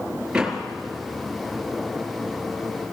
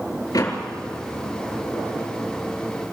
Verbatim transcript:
(no speech)